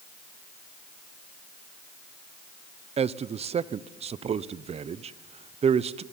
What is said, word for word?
As to the second supposed advantage, there is